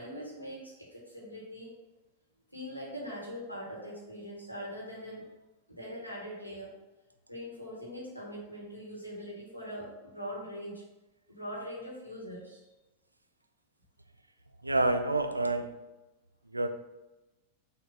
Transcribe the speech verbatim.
This makes accessibility feel like a natural part of the experience rather than an, than an added layer, reinforcing its commitment to usability for a broad range broad range of users. Yeah, I know. Uh, you're